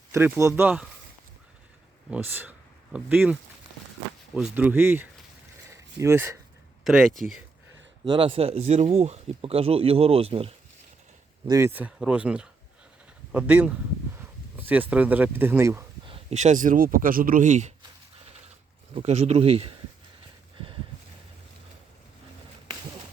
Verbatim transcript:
три плода. Ось один, ось другий і ось третій. Зараз я зірву і покажу його розмір. Дивіться, розмір. Один, з цієї сторони навіть підгнив. І зараз зірву, покажу другий. Покажу другий.